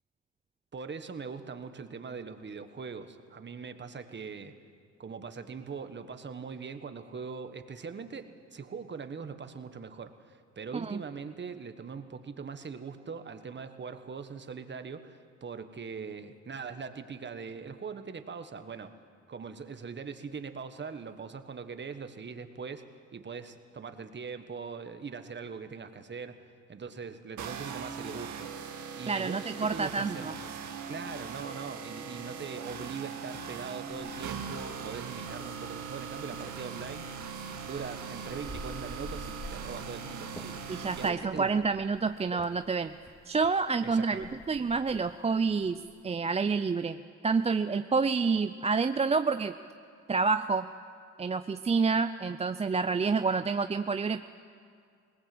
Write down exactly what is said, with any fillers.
Por eso me gusta mucho el tema de los videojuegos. A mí me pasa que como pasatiempo lo paso muy bien cuando juego, especialmente si juego con amigos lo paso mucho mejor. Pero Mm, últimamente le tomé un poquito más el gusto al tema de jugar juegos en solitario porque nada, es la típica de el juego no tiene pausa. Bueno, como el, so- el solitario sí tiene pausa, lo pausas cuando querés, lo seguís después y podés tomarte el tiempo, ir a hacer algo que tengas que hacer. Entonces le tomé un poquito más el gusto. ¿Y claro, no te vos qué te corta gusta tanto. hacer? Claro, no, no, y, y no te obliga a estar pegado todo el tiempo, podés limitarlo un poco mejor. En cambio, la partida online dura entre veinte y cuarenta minutos y te roba todo el tiempo encima. Y ya ¿Y a está, y vos qué son te gusta? cuarenta minutos que no, no te ven. Yo, al contrario, yo Exactamente. soy más de los hobbies eh, al aire libre. Tanto el, el hobby adentro no, porque trabajo en oficina, entonces la realidad es que cuando tengo tiempo libre